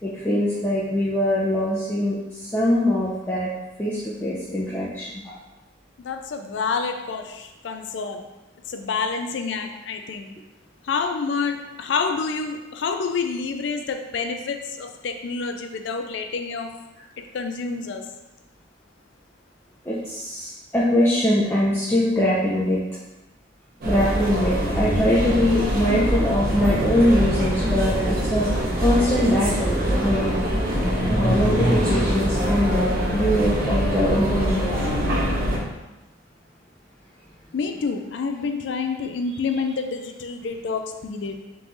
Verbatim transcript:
It feels like we were losing some of that face to face interaction. That's a valid cos- concern. It's a balancing act, I think. How much? How do you? How do we leverage the benefits of technology without letting of it consumes us? It's a question I'm still grappling with. Grappling with. I try to be mindful of my own usage, but it's a constant battle with uh, notifications and the view of the overload. Me too. I have been trying to implement the digital detox period.